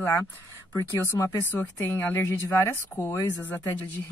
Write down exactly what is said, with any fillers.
lá, porque eu sou uma pessoa que tem alergia de várias coisas, até de